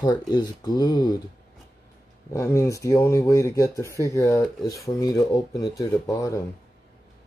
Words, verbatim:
part is glued. That means the only way to get the figure out is for me to open it through the bottom.